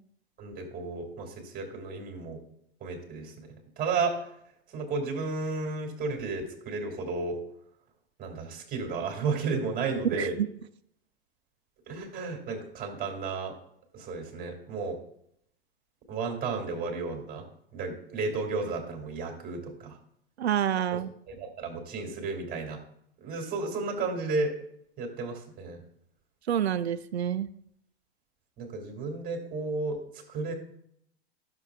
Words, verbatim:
なんでこう、ま、節約の意味も込めてですね。ただ、そのこう自分一人で作れるほど、なんだ、スキルがあるわけでもないので、なんか簡単な、そうですね、もうワンターンで終わるような、だ冷凍餃子だったらもう焼くとか、おあ米だったらもうチンするみたいな、でそ、そんな感じでやってますね。そうなんですね。なんか自分でこう作れ